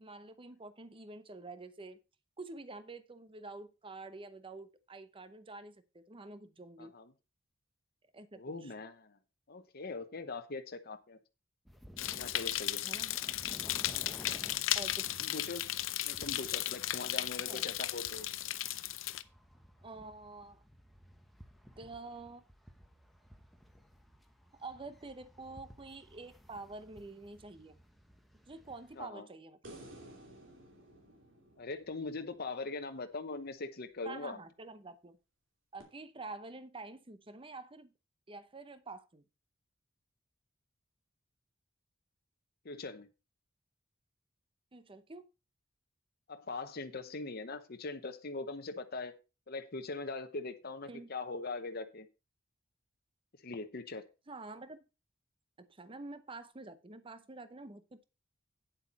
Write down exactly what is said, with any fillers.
मान लो कोई important event चल रहा है, जैसे कुछ भी, जहाँ पे तुम विदाउट कार्ड या विदाउट आई कार्ड में जा नहीं सकते, तो वहां मैं घुस हाँ जाऊंगी, हाँ। ऐसा ओ कुछ। मैं, ओके ओके, काफी अच्छा काफी अच्छा। हाँ चलो सही है। है ना? और कुछ पूछो, तुम पूछो, लाइक तुम्हारे जानने में कुछ ऐसा हो तो। अ, तो अगर तेरे को कोई एक पावर मिलनी चाहिए, तुझे कौन सी हाँ पावर हाँ। चाहिए मतलब? अरे तुम मुझे तो पावर के नाम बताओ, मैं उनमें से एक सिलेक्ट हाँ हाँ करूंगा। हाँ, चलो मैं बताती हूँ। अ, कि ट्रैवल इन टाइम फ्यूचर में, या फिर या फिर पास्ट में। फ्यूचर में। फ्यूचर क्यों? अब पास्ट इंटरेस्टिंग नहीं है ना, फ्यूचर इंटरेस्टिंग होगा मुझे पता है, तो लाइक फ्यूचर में जाके देखता हूँ ना कि हम्म। क्या होगा आगे जाके, इसलिए फ्यूचर। हाँ मतलब, अच्छा मैं मैं पास्ट में जाती, मैं पास्ट में जाती ना बहुत कुछ